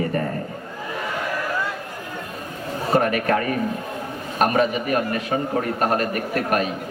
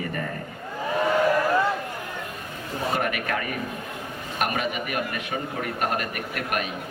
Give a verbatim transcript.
কোরআনে কারীম আমরা যদি অন্বেষণ করি তাহলে দেখতে পাই